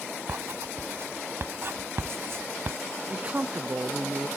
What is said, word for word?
Be comfortable when you